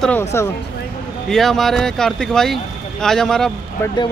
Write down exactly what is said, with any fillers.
सब ये हमारे कार्तिक भाई, आज हमारा बर्थडे